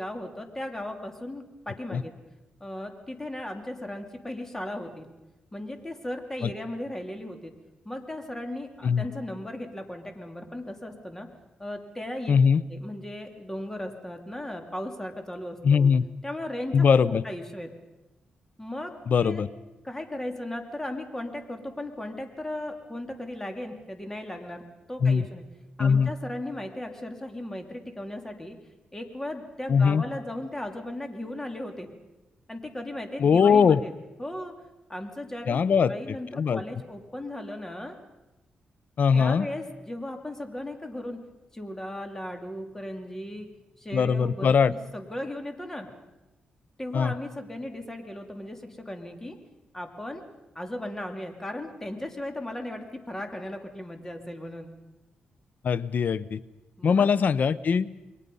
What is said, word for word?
गाव होतं, त्या गावापासून पाठीमागे तिथे ना आमच्या सरांची पहिली शाळा होती. म्हणजे ते सर त्या एरियामध्ये राहिलेले होते. मग त्या सरांनी अ, हं. त्यांचा नंबर घेतला, कॉन्टॅक्ट नंबर. पण कसं असतं ना, अ, त्या हं, हं. एरियामध्ये म्हणजे डोंगर असतात ना, पाऊस सारखा चालू हं, असतो. त्यामुळे हं. रेंजचा खूप बरोबर. मोठा इश्यू आहे. मग ते बरोबर. काय करायचं ना, तर आम्ही कॉन्टॅक्ट करतो, पण कॉन्टॅक्ट तर अ, फोन तर कधी लागेल, कधी नाही लागणार, तो काही हं. इश्यू नाही. हं, हं. आमच्या सरांनी माहिती आहे अक्षरशः ही मैत्री टिकवण्यासाठी एक वेळ त्या हं, हं. गावाला जाऊन त्या आजोबांना घेऊन आले होते. आणि ते कधी माहिती आहे ओह! दिवाळीमध्ये. हो, आमचं ज्यावेळी क्या बात है! दिवाळीनंतर क्या बात है! कॉलेज ओपन झालं ना हां, हां. त्यावेळेस जेव्हा आपण सगळं नाही का घरून चिवडा, लाडू, करंजी, शेव, बरोबर. फराळ. बर्फी सगळं घेऊन येतो ना, तेव्हा हां. आम्ही सगळ्यांनी डिसाईड केलं होतं म्हणजे शिक्षकांनी, की आपण आजोबांना आणूया. कारण त्यांच्याशिवाय तर मला नाही वाटत, की फराळ खाण्याला कुठली मज्जा असेल म्हणून. अगदी, अगदी. मग मला मग सांगा, की